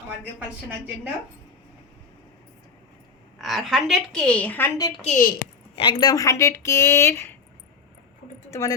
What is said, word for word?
আমার গোপাল সোনার জন্য। আর হান্ড্রেড কে হান্ড্রেড কে একদম হান্ড্রেড কে তোমাদের